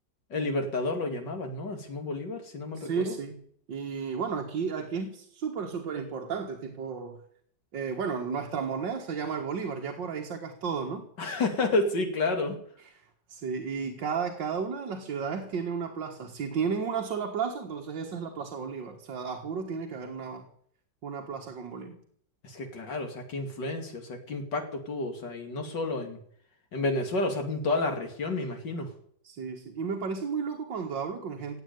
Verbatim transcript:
El Libertador lo llamaban, ¿no? A Simón Bolívar, si no me Sí, recuerdo. sí. Y bueno, aquí, aquí es súper, súper importante, tipo, eh, bueno, nuestra moneda se llama el bolívar, ya por ahí sacas todo, ¿no? Sí, claro. Sí, y cada, cada una de las ciudades tiene una plaza. Si tienen una sola plaza, entonces esa es la Plaza Bolívar. O sea, a juro tiene que haber una, una plaza con Bolívar. Es que claro, o sea, qué influencia, o sea, qué impacto tuvo, o sea, y no solo en, en Venezuela, o sea, en toda la región, me imagino. Sí, sí. Y me parece muy loco cuando hablo con gente